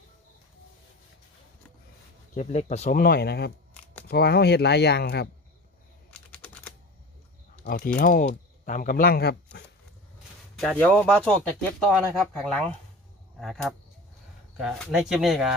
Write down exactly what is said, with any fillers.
เก็บเล็กผสมหน่อยนะครับเพราะว่าเขาเฮ็ดหลายอย่างครับเอาทีเขาตามกำลังครับก็เดี๋ยวบ้าโชคจะเก็บต่อนะครับข้างหลังอ่าครับก็ในคลิปนี้ก็